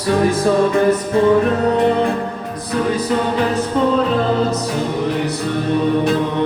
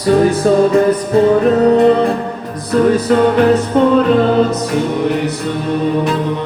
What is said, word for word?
Sój sobie sporo, sój sobie sporo, sój, sój.